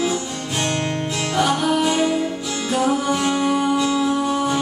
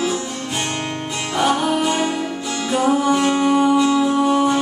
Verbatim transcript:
are gone.